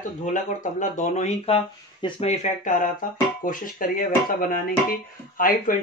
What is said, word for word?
तो ढोलक और तबला दोनों ही का इसमें इफेक्ट आ रहा था। कोशिश करिए वैसा बनाने की। आई ट्वेंटी